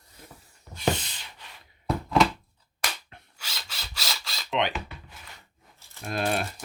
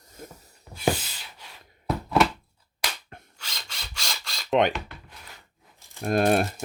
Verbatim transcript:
Right. Uh,